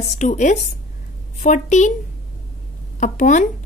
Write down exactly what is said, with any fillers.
two is fourteen upon